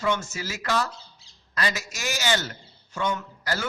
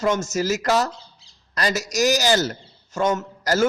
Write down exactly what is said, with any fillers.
from silica and A L from aluminum.